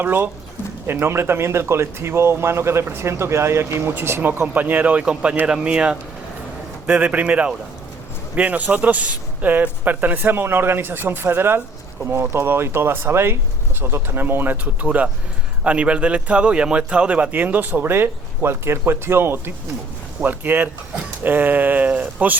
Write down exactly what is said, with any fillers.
Hablo en nombre también del colectivo humano que represento, que hay aquí muchísimos compañeros y compañeras mías desde primera hora. Bien, nosotros eh, pertenecemos a una organización federal, como todos y todas sabéis. Nosotros tenemos una estructura a nivel del Estado y hemos estado debatiendo sobre cualquier cuestión o cualquier eh, posibilidad